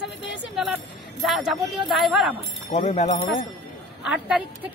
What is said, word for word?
আমি পেয়েছি মেলার যাবতীয় দায়ভার আমার। কবে মেলা হবে? আট তারিখ থেকে।